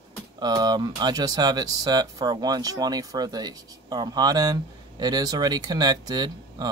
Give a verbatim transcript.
Um, I just have it set for one twenty for the um, hot end. It is already connected. Uh,